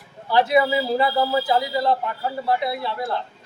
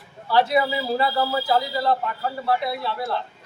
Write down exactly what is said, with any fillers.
આજે અમે મુના ગામમાં ચાલી રહેલા પાખંડ માટે અહીં આવેલા